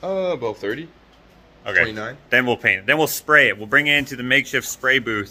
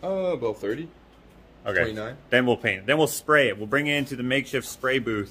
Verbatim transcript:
Uh, about thirty. Okay. twenty-nine. Then we'll paint it. Then we'll spray it. We'll bring it into the makeshift spray booth